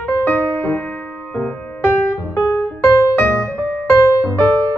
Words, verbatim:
(no speech)